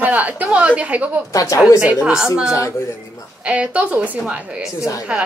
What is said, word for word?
係啦，咁我哋喺嗰個但係走嘅時候你會燒晒佢定點啊？誒多數會燒埋佢嘅，係啦，